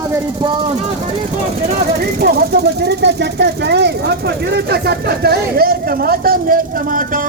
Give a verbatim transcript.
திருத்த சட்டத்தை ஏற்க மாட்டோம் ஏற்க மாட்டோம்